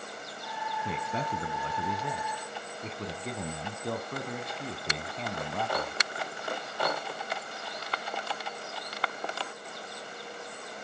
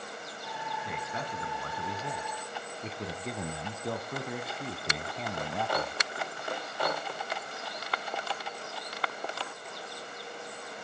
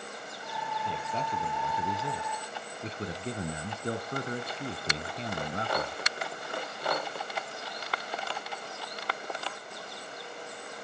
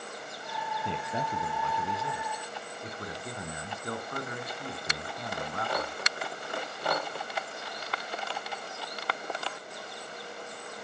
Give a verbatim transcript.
They expected the boy to resist, which would have given them still further excuse to hand him roughly.